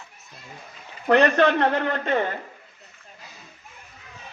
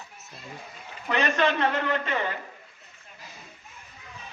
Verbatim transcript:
YSR Nagar vote